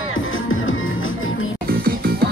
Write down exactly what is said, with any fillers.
(no speech)